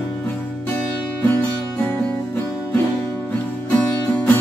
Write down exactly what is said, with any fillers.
(no speech)